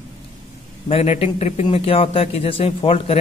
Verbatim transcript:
magnetic tripping में क्या होता है कि जैसे ही फॉल्ट करें